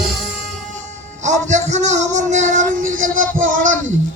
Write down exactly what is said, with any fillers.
अब देखो ना हमर मेहरारू मिल गइल बा पहाड़ा नी।